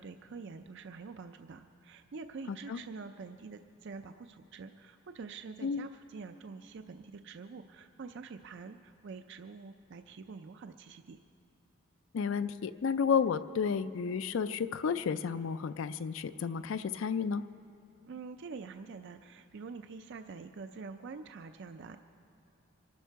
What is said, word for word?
对科研都是很有帮助的。你也可以支好的，持呢本地的自然保护组织，或者是在家嗯，附近啊种一些本地的植物，放小水盘，为植物来提供友好的栖息地。没问题。那如果我对于社区科学项目很感兴趣，怎么开始参与呢？嗯，这个也很简单，比如你可以下载一个自然观察这样的